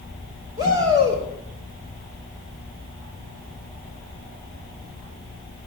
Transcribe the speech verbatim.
Woo!